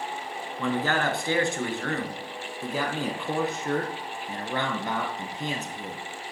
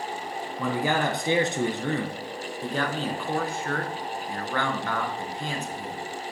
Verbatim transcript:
When we got upstairs to his room, he got me a coarse shirt and a round bob and pants again.